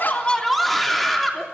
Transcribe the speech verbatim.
Come on.